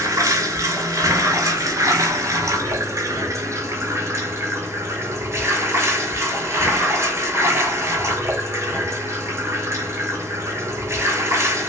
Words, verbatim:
(no speech)